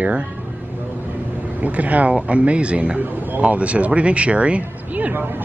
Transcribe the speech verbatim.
Here, look at how amazing all this is. What do you think, Sherry? It's beautiful.